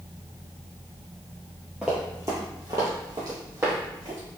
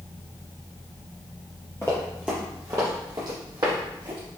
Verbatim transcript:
(no speech)